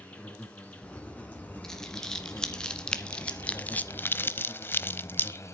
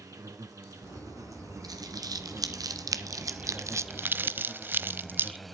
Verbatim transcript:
(no speech)